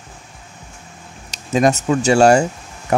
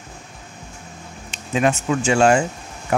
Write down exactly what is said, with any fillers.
দিনাজপুর জেলায়